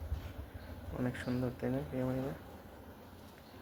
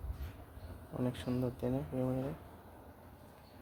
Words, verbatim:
অনেক সুন্দর, তাই না?